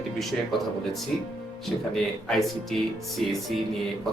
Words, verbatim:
একটি বিষয়ে কথা বলেছি, সেখানে আইসিটি সিএসি নিয়ে